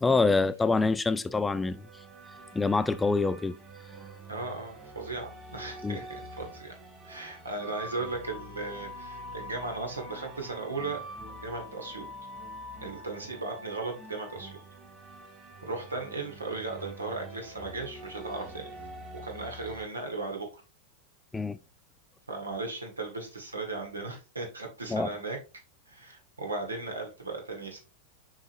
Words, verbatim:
اه طبعا عين شمس طبعا من الجامعات القوية وكده. اه اه فظيعة. مم. فظيعة. انا عايز اقول لك ال- الجامعة، انا اصلا دخلت سنة اولى جامعة اسيوط، التنسيق بعتني غلط جامعة اسيوط، رحت انقل فقالوا لي لا ده انت ورقك لسه ما جاش مش هتعرف تاني، وكان اخر يوم للنقل بعد بكرة. مم. فمعلش انت لبست السنة دي عندنا. خدت اه سنة هناك وبعدين نقلت بقى تاني سنة.